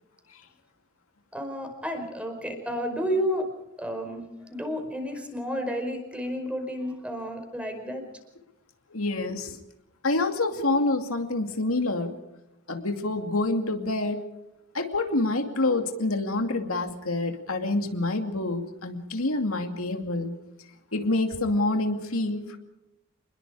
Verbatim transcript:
Uh, and okay, uh, do you um, do any small daily cleaning routines uh, like that? Yes, I also follow something similar. Uh, before going to bed, I put my clothes in the laundry basket, arrange my books, and clear my table. It makes the morning feel